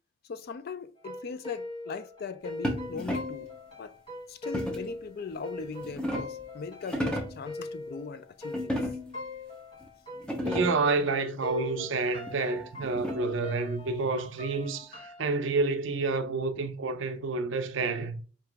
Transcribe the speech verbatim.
So sometimes it feels like life there can be lonely too. But still, many people love living there because America gives chances to grow and achieve things. Yeah, I like how you said that, uh, brother, and because dreams and reality are both important to understand.